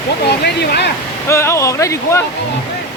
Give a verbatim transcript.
ผมออกเลยดีวะเออเอาออกได้ดีกว่า